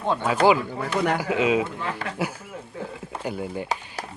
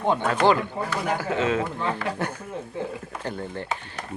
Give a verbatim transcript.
ไม้พ่นเออเลยเลย